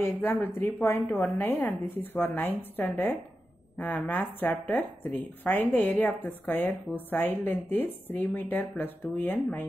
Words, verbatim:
Example three point one nine, and this is for ninth standard uh, math chapter three. Find the area of the square whose side length is three meter plus two n minus